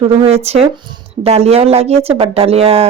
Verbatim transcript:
শুরু হয়েছে। ডালিয়াও লাগিয়েছে, বাট ডালিয়া